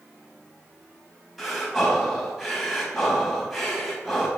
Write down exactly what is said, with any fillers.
(no speech)